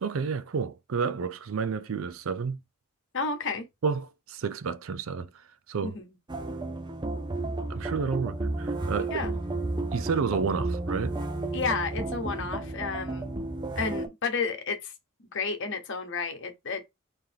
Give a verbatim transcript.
Okay, yeah, cool. 'Cause that works because my nephew is seven. Oh, okay. Well, six, about to turn seven. So Mhm. I'm sure that'll work. Uh, Yeah. you said it was a one-off, right? Yeah, it's a one-off, um, and but it it's great in its own right. It it